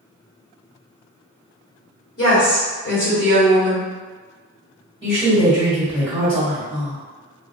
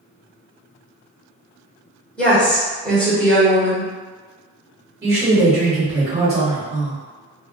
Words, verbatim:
"Yes," answered the young woman. "You shouldn't get a drink and play cards all night long."